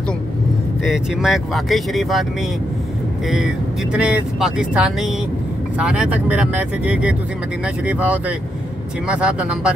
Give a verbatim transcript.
तू ते चीमा एक वाकई शरीफ आदमी। ते जितने पाकिस्तानी सारे तक मेरा मैसेज है कि तुसी मदीना शरीफ आओ। तो चीमा साहब का नंबर